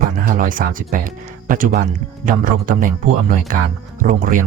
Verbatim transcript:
พันห้าร้อยสามสิบแปดปัจจุบันดำรงตำแหน่งผู้อำนวยการโรงเรียน